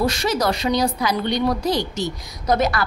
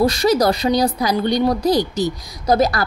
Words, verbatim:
অবশ্যই দর্শনীয় স্থানগুলির মধ্যে একটি। তবে